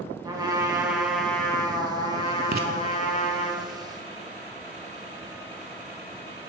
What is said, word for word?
(no speech)